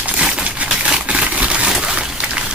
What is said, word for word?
(no speech)